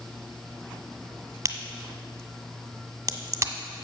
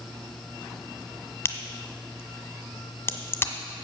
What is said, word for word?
(no speech)